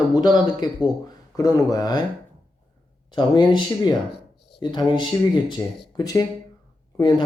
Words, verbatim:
못 알아듣겠고 그러는 거야. 자, 그럼 얘는 십이야. 얘 당연히 십이겠지. 그치? 그럼 얘는